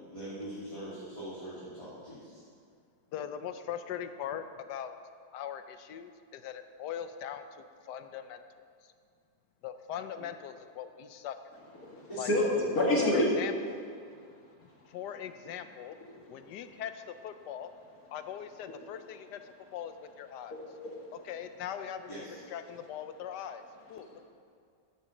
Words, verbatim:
Then do you search the soul search and talk to Jesus? The, the most frustrating part about our issues is that it boils down to fundamentals. The fundamentals is what we suck at. Like, for example, for example, when you catch the football, I've always said the first thing you catch the football is with your eyes. Okay, now we have receivers tracking the ball with their eyes. Cool.